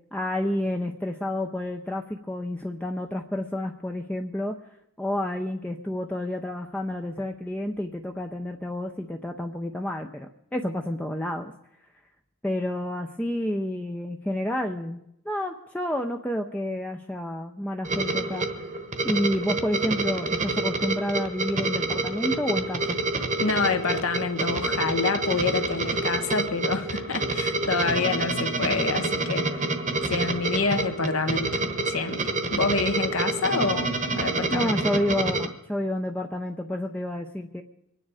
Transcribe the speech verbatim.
a alguien estresado por el tráfico insultando a otras personas, por ejemplo, o a alguien que estuvo todo el día trabajando en atención al cliente y te toca atenderte a vos y te trata un poquito mal, pero eso pasa en todos lados. Pero así, en general, no, yo no creo que haya mala gente acá. ¿Y vos, por ejemplo, estás acostumbrada a vivir en departamento o en casa? No, departamento, ojalá pudiera tener casa, pero todavía no se puede, así que sí, en mi vida es departamento, siempre. ¿Vos vivís en casa o en No, departamento? yo vivo, yo vivo en departamento, por eso te iba a decir que